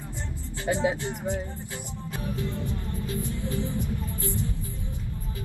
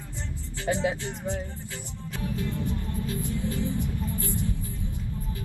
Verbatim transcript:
And that is why